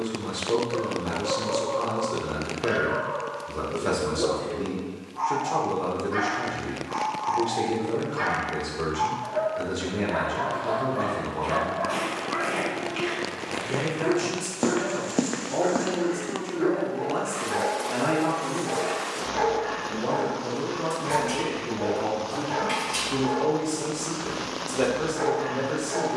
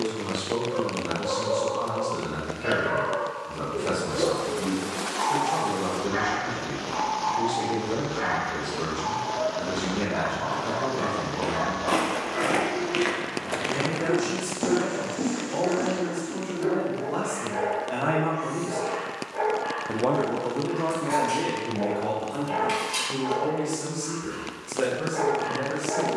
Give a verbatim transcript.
Som har spoken on the medicines of ours that are necessary, like the pheasants. Through trouble about the British country, which they give a very commonplace version, and as you may imagine, I hold nothing for them. Many conscience turns, all heavens come to red, bless them, and I not the least. And wonder what the little dark man did, whom they call the hunter, who was always so secret, so that person could never see